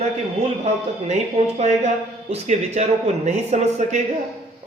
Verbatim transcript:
के मूल भाव तक नहीं पहुंच पाएगा, उसके विचारों को नहीं समझ सकेगा